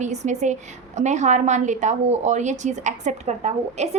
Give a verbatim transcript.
इसमें से मैं हार मान लेता हूँ और ये चीज़ एक्सेप्ट करता हूँ। ऐसे